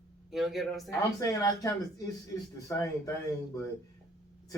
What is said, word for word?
You don't get what I'm saying? I'm saying I kind of it's it's the same thing, but